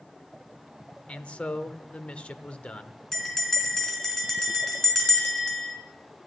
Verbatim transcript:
And so the mischief was done.